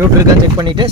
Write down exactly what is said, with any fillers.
neutral கன் check பண்ணிட்டு